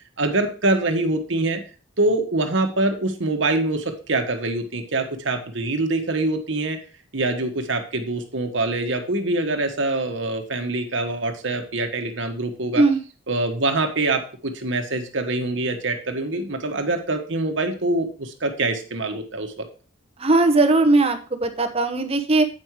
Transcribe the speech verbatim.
अगर कर रही होती हैं, तो वहाँ पर उस मोबाइल में उस वक़्त क्या कर रही होती हैं? क्या कुछ आप रील देख रही होती हैं या जो कुछ आपके दोस्तों, कॉलेज या कोई भी अगर ऐसा अ, फैमिली का व्हाट्सएप या टेलीग्राम ग्रुप होगा हुँ। अ, वहाँ पे आप कुछ मैसेज कर रही होंगी या चैट कर रही होंगी? मतलब अगर करती हैं मोबाइल तो उसका क्या इस्तेमाल होता है उस वक़्त? हाँ, ज़रूर मैं आपको बता पाऊँगी। देखिए